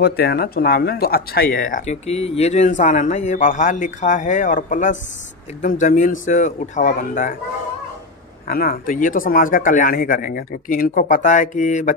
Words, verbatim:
होते हैं ना चुनाव में, तो अच्छा ही है यार, क्योंकि ये जो इंसान है ना ये पढ़ा लिखा है और प्लस एकदम जमीन से उठा हुआ बंदा है है ना, तो ये तो समाज का कल्याण ही करेंगे, क्योंकि इनको पता है कि